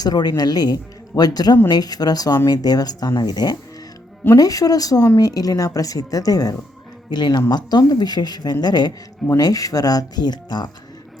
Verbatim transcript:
ರೋಡಿನಲ್ಲಿ ವಜ್ರ ಮುನೇಶ್ವರ ಸ್ವಾಮಿ ದೇವಸ್ಥಾನವಿದೆ. ಮುನೇಶ್ವರ ಸ್ವಾಮಿ ಇಲ್ಲಿನ ಪ್ರಸಿದ್ಧ ದೇವರು. ಇಲ್ಲಿನ ಮತ್ತೊಂದು ವಿಶೇಷವೆಂದರೆ ಮುನೇಶ್ವರ ತೀರ್ಥ.